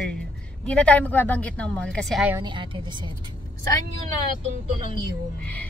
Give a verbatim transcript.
Hindi na tayo magbabanggit ng mall kasi ayaw ni Ate Lisette. Saan nyo natuntun ang yun?